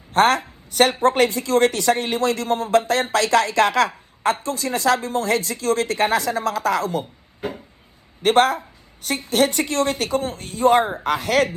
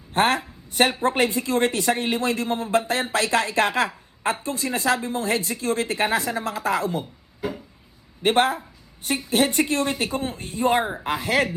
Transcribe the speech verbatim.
Ha? Self-proclaimed security, sarili mo hindi mo mabantayan, paika-ika ka. At kung sinasabi mong head security ka, nasa ng mga tao mo? 'Di ba? Si head security, kung you are a head